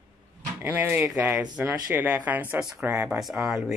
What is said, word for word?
Anyway guys, don't share, like and subscribe as always.